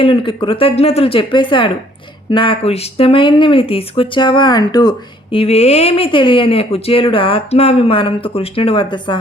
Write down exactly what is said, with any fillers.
ఆంజనేయునికి కృతజ్ఞతలు చెప్పేశాడు. నాకు ఇష్టమైనవి తీసుకొచ్చావా అంటూ ఇవేమీ తెలియని కుచేలుడు ఆత్మాభిమానంతో కృష్ణుడి వద్ద సహా